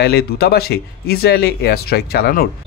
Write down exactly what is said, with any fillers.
ইসরায়েলের দূতাবাসে ইসরায়েলে এয়ার স্ট্রাইক চালানোর